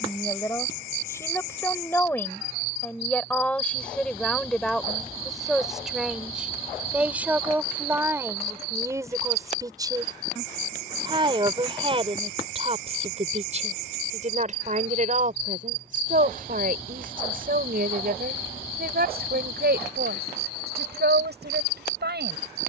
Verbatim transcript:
me a little. She looked so knowing, and yet all she said round about me was so strange. They shall go flying with musical speeches, high overhead in the tops of the beeches. They did not find it at all pleasant, so far east and so near the river. The ruts were in great force. To throw was to look defiant.